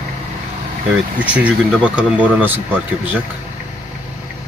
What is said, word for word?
Evet, üçüncü günde bakalım Bora nasıl park yapacak.